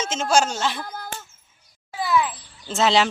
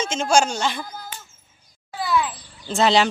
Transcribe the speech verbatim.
तिने परला झाले